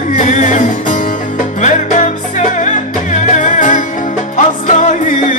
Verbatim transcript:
vermem seni Azrail.